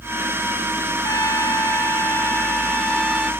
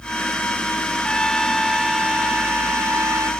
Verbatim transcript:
(no speech)